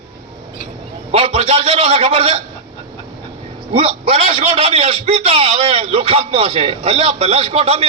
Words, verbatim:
પણ પ્રચાર છે ખબર છે બનાસકાંઠાની અસ્મિતા હવે જોખમમાં છે એટલે બનાસકાંઠાની